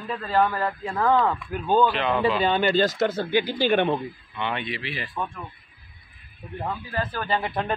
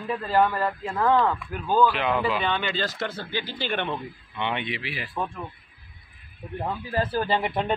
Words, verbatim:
ठंडे दरिया में रहती है ना, फिर वो अगर ठंडे दरिया में एडजस्ट कर सकती है, कितनी गर्म होगी। हाँ ये भी है, सोचो। तो फिर हम भी वैसे हो जाएंगे ठंडे